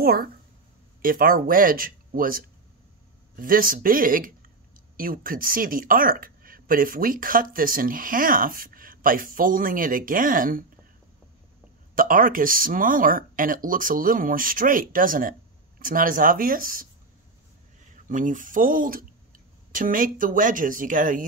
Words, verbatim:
Or if our wedge was this big, you could see the arc. But if we cut this in half by folding it again, the arc is smaller and it looks a little more straight, doesn't it? It's not as obvious. When you fold to make the wedges, you got to use